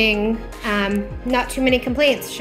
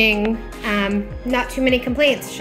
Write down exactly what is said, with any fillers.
Um, not too many complaints.